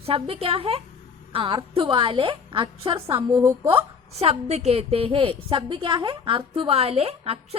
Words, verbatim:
शब्द क्या है? अर्थ वाले अक्षर समूह को शब्द कहते हैं। शब्द क्या है? अर्थ वाले अक्षर